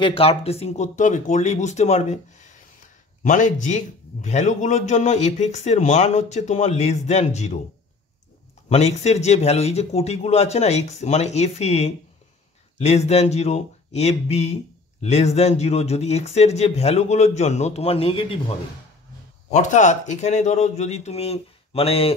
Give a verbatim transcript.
Curve tracing করতে হবে, করলেই বুঝতে পারবে। মানে যে ভ্যালুগুলোর জন্য এফ এক্সের মান হচ্ছে তোমার লেস দ্যান জিরো, মানে এক্সের যে ভ্যালু, এই যে কোটিগুলো আছে না, এক্স মানে F A less than zero, F be less than zero, যদি এক্সের যে ভ্যালুগুলোর জন্য তোমার নেগেটিভ হবে, অর্থাৎ এখানে ধরো যদি তুমি মানে